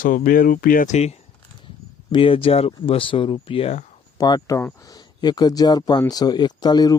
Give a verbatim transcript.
તો બે રૂપિયાથી બે હજાર બસો રૂપિયા, પાટણ એક હજાર પાંચસો એકતાલીસ રૂપિયા